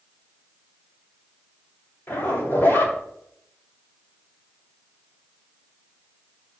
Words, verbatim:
(no speech)